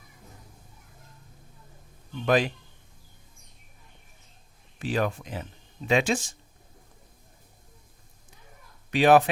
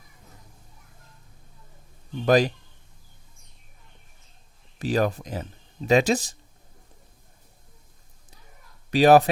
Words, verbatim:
by P of n. That is P of